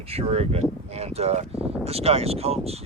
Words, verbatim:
sure of it. And uh, this guy is coached.